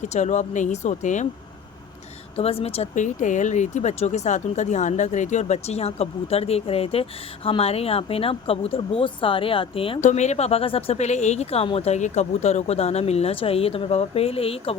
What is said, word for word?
कि चलो अब नहीं सोते हैं। तो बस मैं छत पे ही टहल रही थी, बच्चों के साथ उनका ध्यान रख रही थी और बच्चे यहाँ कबूतर देख रहे थे। हमारे यहाँ पे ना कबूतर बहुत सारे आते हैं, तो मेरे पापा का सबसे पहले एक ही काम होता है कि कबूतरों को दाना मिलना चाहिए। तो मेरे पापा पहले ही